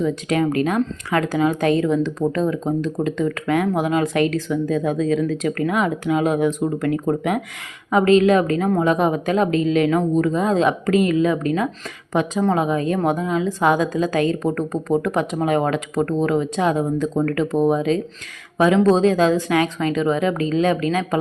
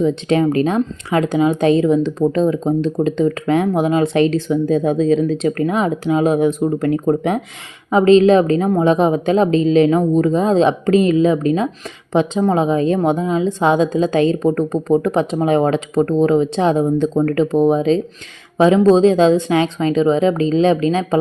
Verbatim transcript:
வச்சுட்டேன் அப்படின்னா அடுத்த நாள் தயிர் வந்து போட்டு அவருக்கு வந்து கொடுத்து விட்டுருவேன். மொதல் நாள் சைடிஷ் வந்து ஏதாவது இருந்துச்சு அப்படின்னா அடுத்த நாள் அதை சூடு பண்ணி கொடுப்பேன். அப்படி இல்லை அப்படின்னா மிளகா வத்தல், அப்படி இல்லைன்னா ஊறுகாய். அது அப்படியும் இல்லை அப்படின்னா பச்சை மிளகாயே மொதல் நாள் சாதத்தில் தயிர் போட்டு உப்பு போட்டு பச்சை மிளகாய் உடச்சி போட்டு ஊற வச்சு அதை வந்து கொண்டுட்டு போவார். வரும்போது ஏதாவது ஸ்நாக்ஸ் வாங்கிட்டு வருவார். அப்படி இல்லை அப்படின்னா இப்போ